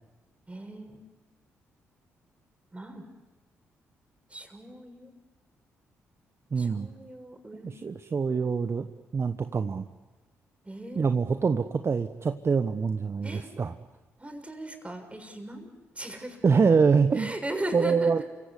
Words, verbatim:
えー、マン醤油醤うん。油売る。し醤油を売るなんとかマン。いや、えー、もうほとんど答え言っちゃったようなもんじゃないですか。本当ですか？え、肥満違いえます。え、それは